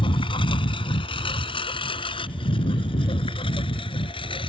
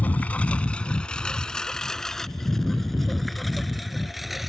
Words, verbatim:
(no speech)